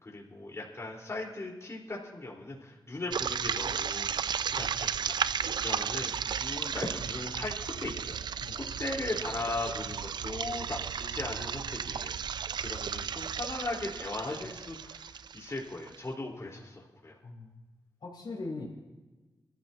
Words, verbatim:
그리고 약간 사이드 팁 같은 경우는 눈에 보는 게 너무 밝다. 그러면은 눈 말고 이거는 살 콧대 있죠. 콧대를 바라보는 것도 나쁘지 않은 선택이에요. 그러면은 좀 편안하게 대화하실 수 있을 거예요. 저도 그랬었었고요. 확실히